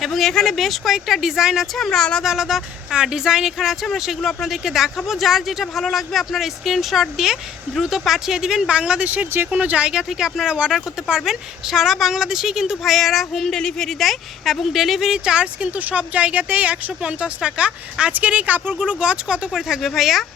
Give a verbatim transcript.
এবং এখানে বেশ কয়েকটা ডিজাইন আছে, আমরা আলাদা আলাদা ডিজাইন এখানে আছে, আমরা সেগুলো আপনাদেরকে দেখাবো। যার যেটা ভালো লাগবে আপনারা স্ক্রিনশট দিয়ে দ্রুত পাঠিয়ে দিবেন। বাংলাদেশের যে কোনো জায়গা থেকে আপনারা অর্ডার করতে পারবেন। সারা বাংলাদেশেই কিন্তু ভাইয়ারা হোম ডেলিভারি দেয় এবং ডেলিভারি চার্জ কিন্তু সব জায়গাতেই একশো পঞ্চাশ টাকা। আজকের এই কাপড়গুলো গজ কত করে থাকবে ভাইয়া?